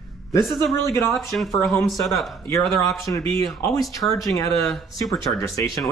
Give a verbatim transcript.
This is a really good option for a home setup. Your other option would be always charging at a supercharger station.